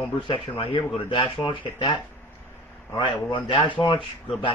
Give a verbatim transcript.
Boot section right here. We'll go to dash launch, hit that. Alright, we'll run dash launch, go back